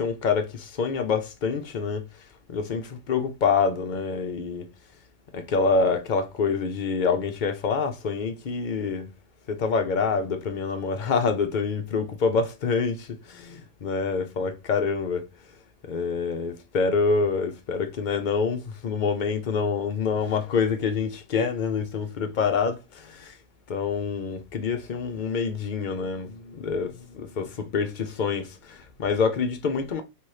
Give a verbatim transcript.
um cara que sonha bastante, né? Eu sempre fico preocupado, né? E aquela, aquela coisa de alguém chegar e falar, ah, sonhei que você tava grávida pra minha namorada, também me preocupa bastante, né? Falar, caramba, é, espero, espero que, né, não, no momento não, não é uma coisa que a gente quer, né? Não estamos preparados. Então, cria-se um, um medinho, né? Dessas superstições. Mas eu acredito muito